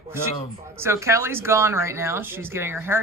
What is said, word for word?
She, so Kelly's gone right now. She's getting her hair